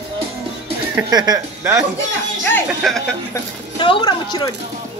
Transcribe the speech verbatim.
Dan. Hey. Tahu ura mu kirori.